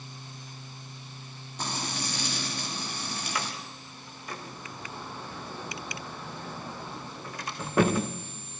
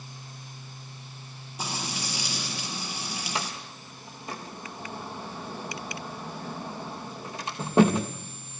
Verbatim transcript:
(no speech)